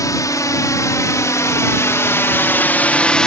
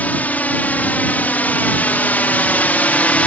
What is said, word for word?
(no speech)